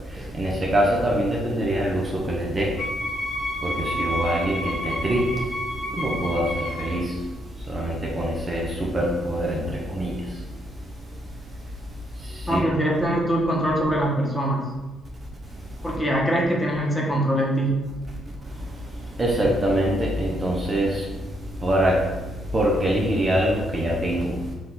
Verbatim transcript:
En este caso también dependería del uso que les dé, porque si yo a alguien que esté triste, lo puedo hacer feliz, solamente con ese superpoder entre comillas. Sí. Aunque quieres tener tú el control sobre las personas, porque ya crees que tienes ese control en ti. Exactamente, entonces, ¿para, ¿por qué elegiría algo que ya tengo?